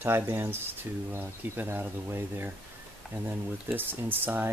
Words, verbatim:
tie bands to uh, keep it out of the way there. And then with this inside,